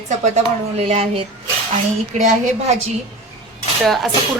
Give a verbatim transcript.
चपात्या बनवलेल्या आहेत आणि इकडे आहे भाजी. तर असं पूर्ण